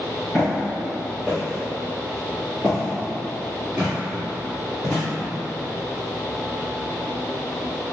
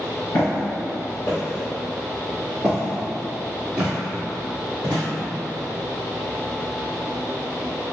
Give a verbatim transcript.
(no speech)